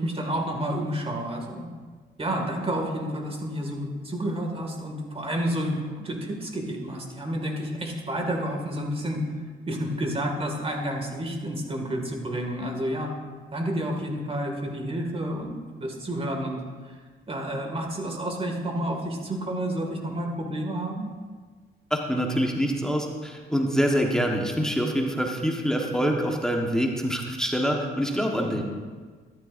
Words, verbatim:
mich dann auch nochmal umschaue. Also ja, danke auf jeden Fall, dass du mir so zugehört hast und vor allem so gute Tipps gegeben hast. Die haben mir, denke ich, echt weitergeholfen, so ein bisschen, wie du gesagt hast, eingangs Licht ins Dunkel zu bringen. Also ja, danke dir auf jeden Fall für die Hilfe und das Zuhören. Und äh, macht es was aus, wenn ich nochmal auf dich zukomme? Sollte ich nochmal Probleme haben? Macht mir natürlich nichts aus und sehr, sehr gerne. Ich wünsche dir auf jeden Fall viel, viel Erfolg auf deinem Weg zum Schriftsteller und ich glaube an den.